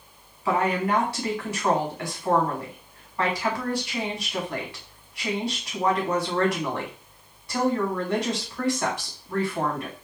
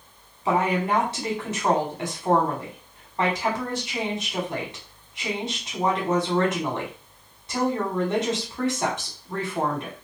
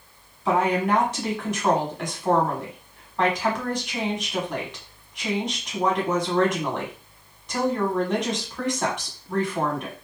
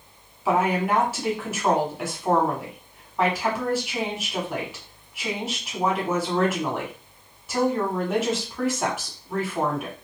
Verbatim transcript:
But I am not to be controlled as formerly. My temper has changed of late, changed to what it was originally, till your religious precepts reformed it.